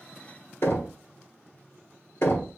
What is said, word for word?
(no speech)